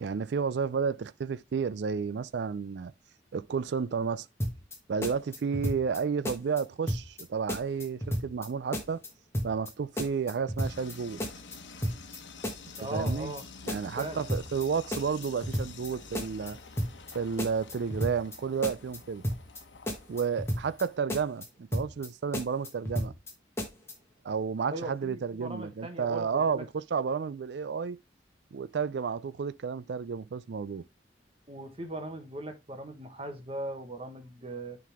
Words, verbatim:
يعني في وظائف بدأت تختفي كتير، زي مثلا الكول سنتر مثلا. بقى دلوقتي في اي تطبيق تخش تبع اي شركة محمول حتى، بقى مكتوب فيه حاجة اسمها شات جوجل. اه فاهمني؟ اه يعني حتى فعلا. في, في الواتس برضه بقى في شات جوجل، في ال في التليجرام، كل ده بقى فيهم كده. وحتى الترجمة انت مش بتستخدم برامج ترجمة، او ما عادش ايوه، حد في في بيترجم برامج لك انت، تانية برضه اه دلوقتي. بتخش على برامج بالاي اي وترجم على طول، خد الكلام ترجم وخلص الموضوع. وفي برامج بيقول لك برامج محاسبة وبرامج آه،